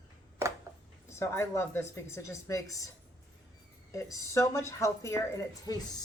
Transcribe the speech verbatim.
So I love this because it just makes it so much healthier and it tastes